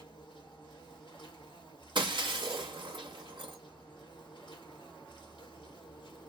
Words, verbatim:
(no speech)